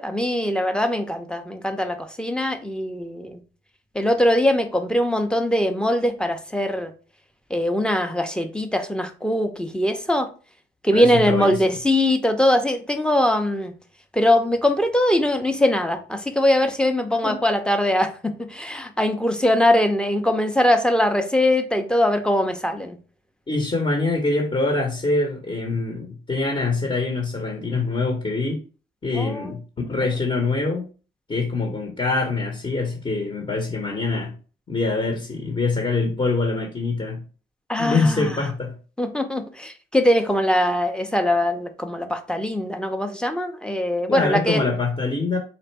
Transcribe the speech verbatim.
A mí la verdad me encanta, me encanta la cocina y el otro día me compré un montón de moldes para hacer eh, unas galletitas, unas cookies y eso, que Pero eso vienen está en buenísimo. moldecito, todo así. Tengo, mm, pero me compré todo y no, no hice nada. Así que voy a ver si hoy me pongo después a la tarde a, a incursionar en, en comenzar a hacer la receta y todo, a ver cómo me salen. Y yo mañana quería probar a hacer, em, tenía ganas de hacer ahí unos serrentinos nuevos que vi, Oh. em, un relleno nuevo, que es como con carne, así, así que me parece que mañana voy a ver si voy a sacar el polvo a la maquinita de hacer Ah. pasta. ¿Qué tenés como la, esa, la, la- como la pasta linda, ¿no? ¿Cómo se llama? Eh, bueno, Claro, la es como la que, pasta linda,